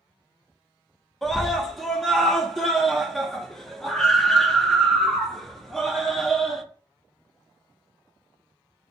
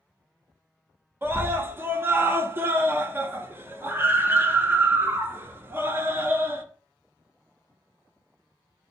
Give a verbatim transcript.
Vai, astronauta!